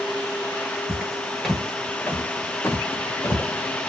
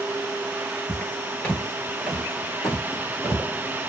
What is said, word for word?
(no speech)